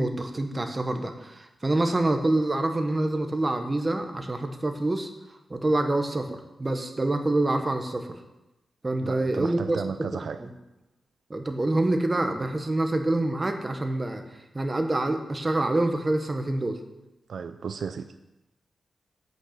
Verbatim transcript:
والتخطيط بتاع السفر ده. فانا مثلا كل اللي اعرفه ان انا لازم اطلع فيزا عشان احط فيها فلوس واطلع جواز سفر، بس ده اللي كل اللي اعرفه عن السفر. فانت لا انت قول لي محتاج بس تعمل كذا حاجة. طب قولهم لي كده بحيث ان انا اسجلهم معاك عشان يعني ابدا ع- اشتغل عليهم في خلال السنتين دول. طيب بص يا سيدي،